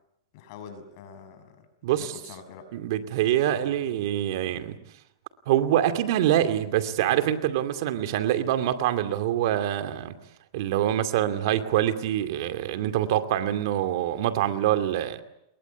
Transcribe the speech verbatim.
نحاول آه ناكل بص، سمك، ايه رأيك؟ بيتهيألي يعني هو اكيد هنلاقي، بس عارف انت اللي هو مثلا مش هنلاقي بقى المطعم اللي هو اللي هو مثلا هاي كواليتي اللي انت متوقع منه، مطعم اللي هو